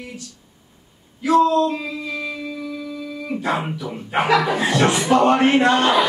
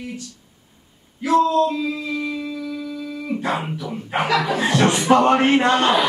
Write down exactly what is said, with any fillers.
よーんダンドンダンドンコスパ悪いな